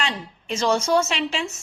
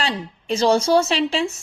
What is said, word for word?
Can is also a sentence.